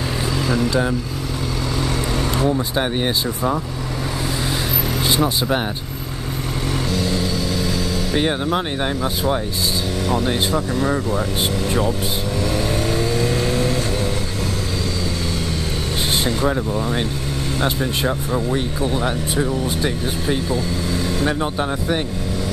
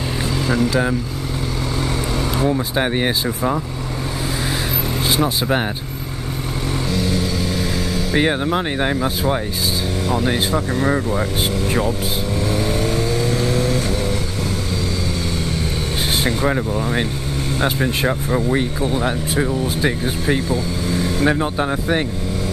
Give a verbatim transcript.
and um, warmest day of the year so far. It's not so bad. But yeah, the money they must waste on these fucking roadworks jobs, it's just incredible. I mean, that's been shut for a week, all that tools, diggers, people, and they've not done a thing.